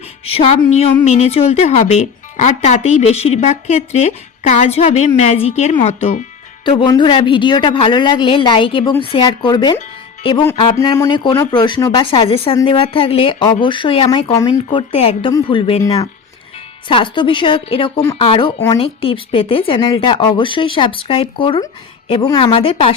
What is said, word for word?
সব নিয়ম মেনে চলতে হবে, আর তাতেই বেশিরভাগ ক্ষেত্রে কাজ হবে ম্যাজিকের মতো। তো বন্ধুরা, ভিডিওটা ভালো লাগলে লাইক এবং শেয়ার করবেন, এবং আপনার মনে কোনো প্রশ্ন বা সাজেশান দেওয়ার থাকলে অবশ্যই আমায় কমেন্ট করতে একদম ভুলবেন না। স্বাস্থ্য বিষয়ক এরকম আরও অনেক টিপস পেতে চ্যানেলটা অবশ্যই সাবস্ক্রাইব করুন এবং আমাদের পাশে